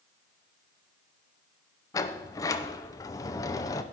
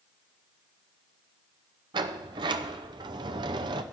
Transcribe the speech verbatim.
(no speech)